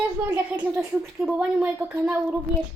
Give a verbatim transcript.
Ja wam zachęcam do subskrybowania mojego kanału również